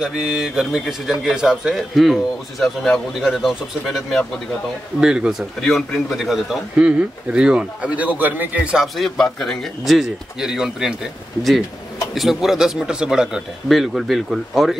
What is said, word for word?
अभी गर्मी के सीजन के हिसाब से तो उस हिसाब से मैं आपको दिखा देता हूँ। सबसे पहले तो मैं आपको दिखाता हूँ, बिल्कुल सर, रियोन प्रिंट में दिखा देता हूँ। रियोन अभी देखो गर्मी के हिसाब से ये बात करेंगे। जी जी, ये रियोन प्रिंट है जी। इसमें पूरा दस मीटर से बड़ा कट है। बिल्कुल बिल्कुल। और